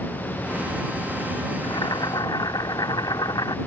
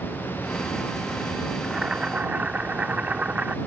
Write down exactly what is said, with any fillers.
(no speech)